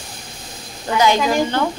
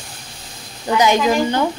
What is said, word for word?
তো তাই জন্য